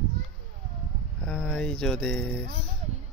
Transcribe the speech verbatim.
はい、以上です。